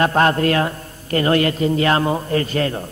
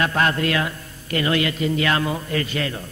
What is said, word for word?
la patria che noi attendiamo è il cielo.